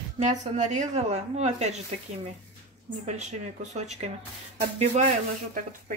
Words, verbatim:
Мясо нарезала, ну опять же такими небольшими кусочками. Отбиваю, ложу так вот в пакет.